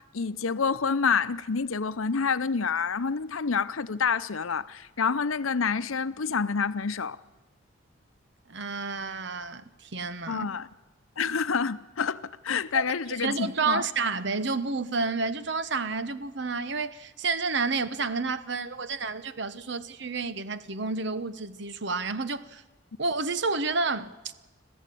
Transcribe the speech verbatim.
已结过婚嘛，那肯定结过婚，他还有个女儿，然后那他女儿快读大学了，然后那个男生不想跟他分手。啊，天呐，啊，大概是这个觉得就装情况。傻呗，就不分呗，就装傻呀，就不分啊。因为现在这男的也不想跟他分，如果这男的就表示说继续愿意给他提供这个物质基础啊，然后就我我其实我觉得。